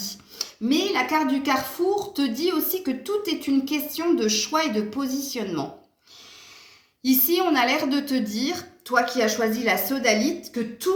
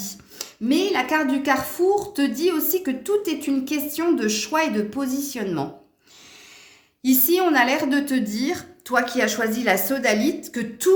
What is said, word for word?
Mais la carte du carrefour te dit aussi que tout est une question de choix et de positionnement. Ici, on a l'air de te dire, toi qui as choisi la sodalite, que tout